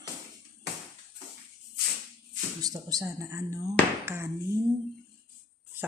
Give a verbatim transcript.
Gusto ko sana ano, kanin.